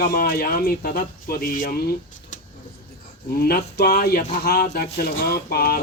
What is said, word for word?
Miami तदत्वदीयं नत्वा यतः दक्षिणः पाल